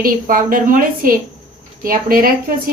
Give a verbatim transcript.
Powder મળે છે તે આપણે રાખ્યો છે।